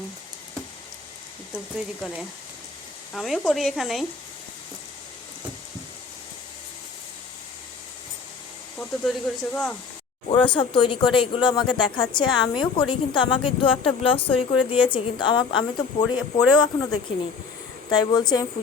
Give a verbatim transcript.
একদম তৈরি করে, আমিও করি এখানেই। কত তৈরি করেছে গো, ওরা সব তৈরি করে এগুলো আমাকে দেখাচ্ছে, আমিও করি, কিন্তু আমাকে দু একটা ব্লাউজ তৈরি করে দিয়েছে, কিন্তু আমার আমি তো পরে পরেও এখনও দেখিনি, তাই বলছি আমি